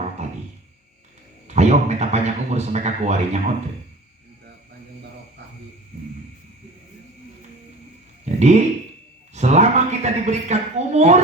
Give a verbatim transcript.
tadi. Ayo minta panjang umur sampai kakuarinya oke. Panjang barokah. Hmm. Jadi selama kita diberikan umur